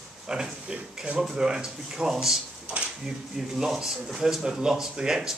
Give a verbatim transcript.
And it, it came up with the right answer because you, you'd lost, the person had lost the X